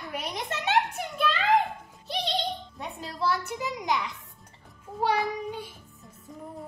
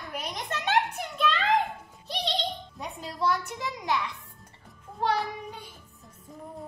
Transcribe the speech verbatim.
Uranus and Neptune, guys. Let's move on to the nest. One, so smooth.